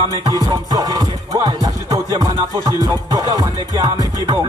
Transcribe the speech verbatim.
I make it jump so. Why that she told your man I so she love go. The one they can't make it boom.